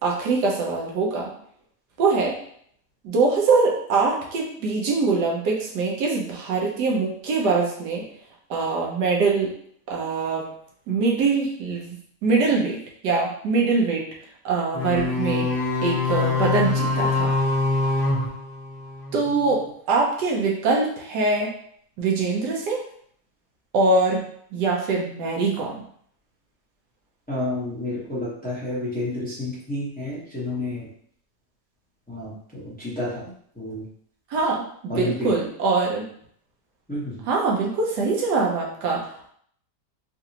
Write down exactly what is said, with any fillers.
आखिरी का सवाल होगा वो है दो हज़ार आठ के बीजिंग ओलंपिक्स में किस भारतीय मुक्केबाज ने मेडल मिडिल मिडिल वेट या मिडिल वेट वर्ग में एक पदक जीता था? तो आपके विकल्प है विजेंद्र सिंह और या फिर मैरी कॉम। मेरे को लगता है विजेंद्र सिंह ही हैं जिन्होंने तो जीता था तो हाँ बिल्कुल, और हाँ बिल्कुल सही जवाब आपका।